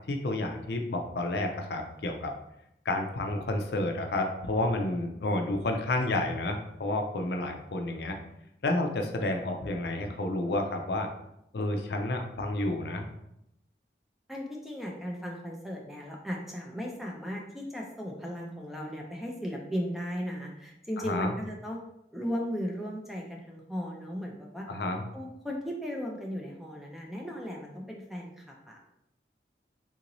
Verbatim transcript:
ที่ตัวอย่างที่บอกตอนแรกอะครับเกี่ยวกับการฟังคอนเสิร์ตอะครับเพราะว่ามันเอ่อดูค่อนข้างใหญ่เนาะเพราะว่าคนมันหลายคนอย่างเงี้ยแล้วเราจะแสดงออกยังไงให้เขารู้อะครับว่าเออฉันน่ะฟังอยู่นะอันที่จริงอะการฟังคอนเสิร์ตเนี่ยเราอาจจะไม่สามารถที่จะส่งพลังของเราเนี่ยไปให้ศิลปินได้นะจริงๆอะฮะมันก็จะต้องร่วมมือร่วมใจกันทั้งฮอลเนาะเหมือนแบบว่าอะฮะเออคนที่ไปรวมกันอยู่ในฮอลนั้นน่ะแน่นอนแหละมันต้องเป็นแฟนคลับอะ